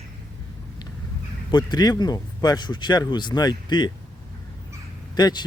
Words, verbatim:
Потрібно в першу чергу знайти те,